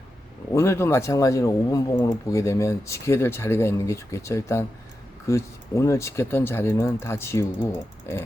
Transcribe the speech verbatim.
오늘도 마찬가지로 오 분봉으로 보게 되면 지켜야 될 자리가 있는 게 좋겠죠. 일단 그 오늘 지켰던 자리는 다 지우고, 예,